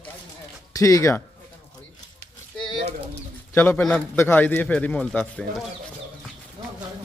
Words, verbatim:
ਠੀਕ ਆ ਚਲੋ ਪਹਿਲਾਂ ਦਿਖਾਈ ਦਈਏ ਫਿਰ ਹੀ ਮੁੱਲ ਦੱਸਦੇ ਆ।